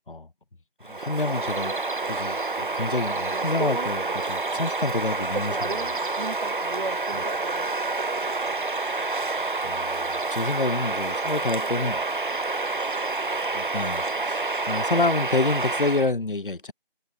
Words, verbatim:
어 한 명은 제가 되게 굉장히 현명하게 되게 산뜻한 대답을 묻는 사람이에요. 네. 어 제 생각에는 이제 사회 다닐 때는 약간 어 사람은 백인백색이라는 얘기가 있잖아요.